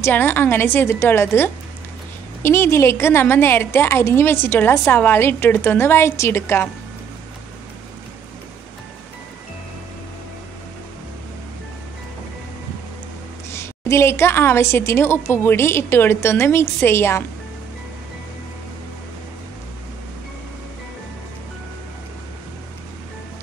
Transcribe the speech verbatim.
ാണ് അങ്ങനെ ചെയ്തിട്ടുള്ളത്. ഇനി ഇതിലേക്ക് നമ്മൾ നേരത്തെ അരിഞ്ഞു വെച്ചിട്ടുള്ള സവാള ഇട്ടെടുത്തൊന്ന് വഴറ്റിയെടുക്കാം. ഇതിലേക്ക് ആവശ്യത്തിന് ഉപ്പ് കൂടി ഇട്ട് കൊടുത്തൊന്ന് മിക്സ് ചെയ്യാം.